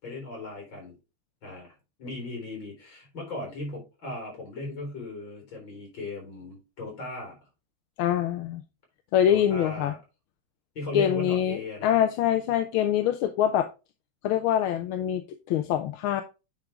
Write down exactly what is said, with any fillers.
ไปเล่นออนไลน์กันอ่ามีมีมีมีเมื่อก่อนที่ผมอ่าผมเล่นก็คือจะมีเกม Dota อ่าเคยได้ยินอยู่ Dota ค่ะ ที่เขาเกเรียกมว่า นี้ .A อะอ่า นะ ใช่ ๆ เกมนี้รู้สึกว่าแบบ เขาเรียกว่าอะไรอะ มันมี ถ ถึง สอง ภาค